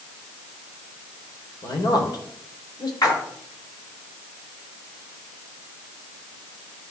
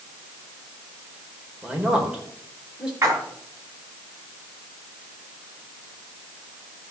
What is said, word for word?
Why not? Let's try.